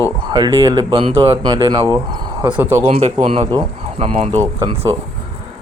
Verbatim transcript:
ಹಳ್ಳಿಯಲ್ಲಿ ಬಂದು ಆದಮೇಲೆ ನಾವು ಹಸು ತೊಗೊಬೇಕು ಅನ್ನೋದು ನಮ್ಮ ಒಂದು ಕನಸು.